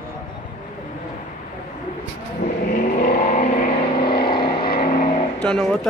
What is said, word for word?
Don't know what that